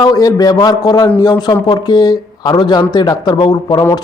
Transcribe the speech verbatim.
এর ব্যবহার করার নিয়ম সম্পর্কে আরও জানতে ডাক্তারবাবুর পরামর্শ